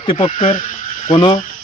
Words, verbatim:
কর্তৃপক্ষের কোনো